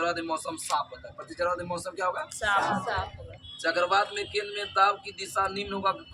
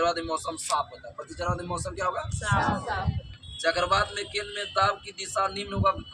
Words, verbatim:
चक्रवाती मौसम साफ होता है। प्रति चक्रवाती मौसम क्या होगा? साफ। चक्रवात में केंद्र में दाब की दिशा निम्न होगा।